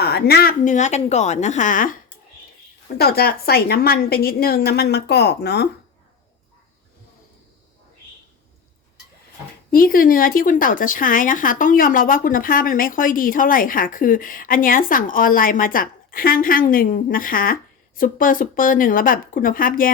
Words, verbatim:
นาบเนื้อกันก่อนนะคะคุณต่อจะใส่น้ำมันไปนิดนึงน้ำมันมะกอกเนาะนี่คือเนื้อที่คุณเต่าจะใช้นะคะต้องยอมรับว่าคุณภาพมันไม่ค่อยดีเท่าไหร่ค่ะคืออันนี้สั่งออนไลน์มาจากห้างห้างหนึ่งนะคะซุปเปอร์ซุปเปอร์หนึ่งแล้วแบบคุณภาพแย่